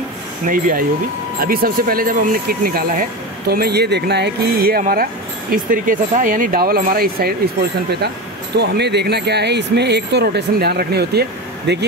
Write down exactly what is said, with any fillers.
नहीं भी आई होगी। अभी सबसे पहले जब हमने किट निकाला है तो हमें ये देखना है कि ये हमारा इस तरीके से था, यानी डावल हमारा इस साइड इस पोजीशन पे था। तो हमें देखना क्या है, इसमें एक तो रोटेशन ध्यान रखनी होती है। देखिए